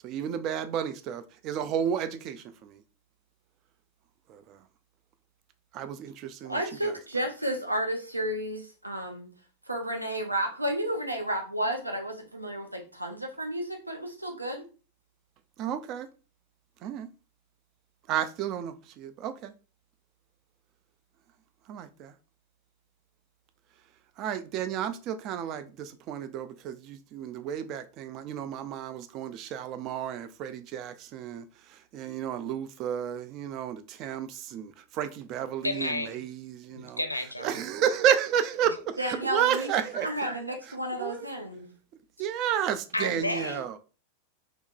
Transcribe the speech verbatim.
So even the Bad Bunny stuff is a whole education for me. But um, I was interested in well, what you guys thought. Jess's artist series um, for Renee Rapp, who I knew who Renee Rapp was, but I wasn't familiar with like tons of her music, but it was still good. Oh, okay. All right. I still don't know who she is, but okay. I like that. All right, Danielle, I'm still kind of like disappointed though because you doing the Wayback thing. My, you know, my mind was going to Shalimar and Freddie Jackson, and you know, and Luther, you know, and the Temps and Frankie Beverly and, and Maze, you know. Danielle, I'm gonna mix one of those in. Yes, Danielle.